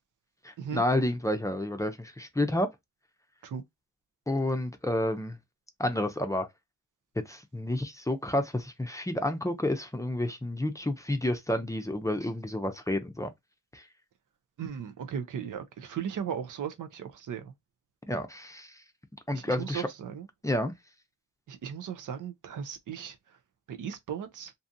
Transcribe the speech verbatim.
Mhm. Naheliegend, weil ich ja League of Legends nicht gespielt habe. True. Und ähm, anderes aber jetzt nicht so krass, was ich mir viel angucke, ist von irgendwelchen YouTube-Videos dann, die so über irgendwie sowas reden. So. Mm, okay, okay, ja. Fühle ich aber auch. Sowas mag ich auch sehr. Ja. Und Ich, ich also du muss auch scha- sagen, ja. ich, ich muss auch sagen, dass ich bei E-Sports